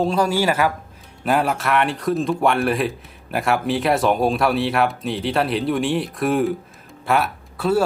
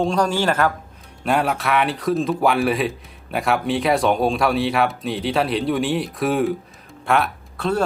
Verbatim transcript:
องค์เท่านี้นะครับนะราคานี่ขึ้นทุกวันเลยนะครับมีแค่สององค์เท่านี้ครับนี่ที่ท่านเห็นอยู่นี้คือพระเครื่อง